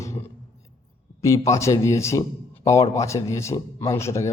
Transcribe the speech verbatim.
P পাঁচে দিয়েছি, পাওয়ার পাঁচে দিয়েছি মাংসটাকে